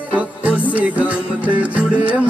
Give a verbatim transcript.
से काम ते जुड़े